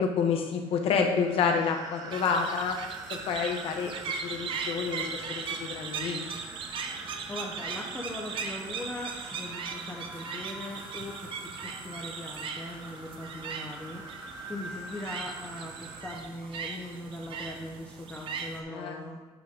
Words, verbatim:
o come si potrebbe usare l'acqua trovata per poi aiutare le future emissioni in questo tipo di grandi. Guarda, l'acqua trovata sulla Luna si può usare per bere e per coltivare piante nelle basi lunari, quindi servirà a portarne uno dalla Terra in questo caso la trovano.